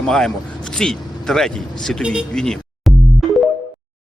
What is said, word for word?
Допомагаємо в цій третій світовій війні.